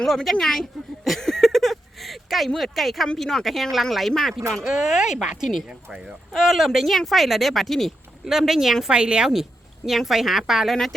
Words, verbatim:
รถมันจะไงไก่เมื่อไก่คำพี่น้องกระแหงลังไหลมาพี่น้องเอ้ยบาดที่นี่เออเริ่มได้แย่งไฟแล้วเด้บาดที่นี่เริ่มได้แย่งไฟแล้วนี่แย่งไฟหาปลาแล้วนะ